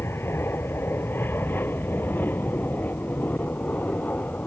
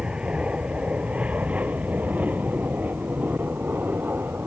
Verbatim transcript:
(no speech)